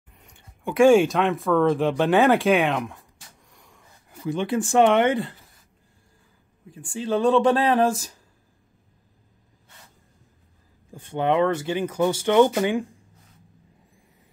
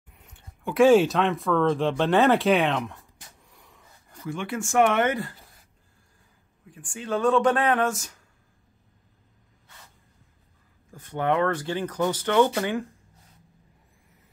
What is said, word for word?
Okay, time for the banana cam. If we look inside, we can see the little bananas. The flower is getting close to opening.